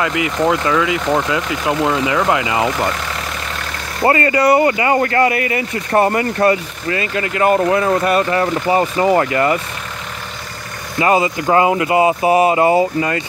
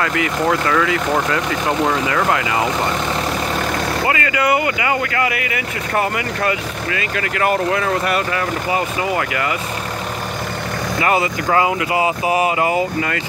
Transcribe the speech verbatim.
Might be four thirty, four fifty, somewhere in there by now, but what do you do? Now we got eight inches coming because we ain't gonna get out of winter without having to plow snow, I guess. Now that the ground is all thawed out, nice